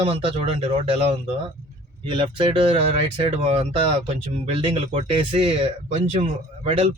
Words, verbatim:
అంతా చూడండి రోడ్డు ఎలా ఉందో. ఈ లెఫ్ట్ సైడ్ రైట్ సైడ్ అంతా కొంచెం బిల్డింగ్లు కొట్టేసి కొంచెం వెడల్పు